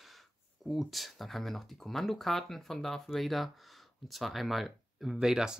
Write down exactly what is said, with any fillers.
Gut, dann haben wir noch die Kommandokarten von Darth Vader. Und zwar einmal Vaders